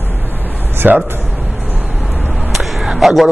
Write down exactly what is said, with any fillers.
Certo? Agora,